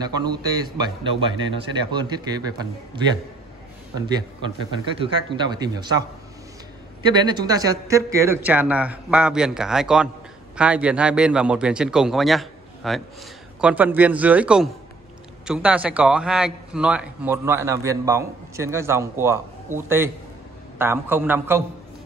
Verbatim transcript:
Là con U T bảy đầu bảy này nó sẽ đẹp hơn thiết kế về phần viền, phần viền, còn về phần các thứ khác chúng ta phải tìm hiểu sau. Tiếp đến thì chúng ta sẽ thiết kế được tràn là ba viền cả hai con, hai viền hai bên và một viền trên cùng các bạn nhá. Đấy. Còn phần viền dưới cùng chúng ta sẽ có hai loại, một loại là viền bóng trên các dòng của U T tám không năm không